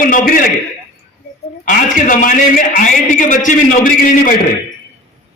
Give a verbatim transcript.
नौकरी लगे। आज के जमाने में आईआईटी के बच्चे भी नौकरी के लिए नहीं बैठ रहे।